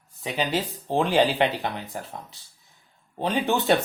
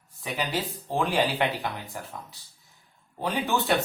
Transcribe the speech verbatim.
Second is only aliphatic amines are formed. Only two steps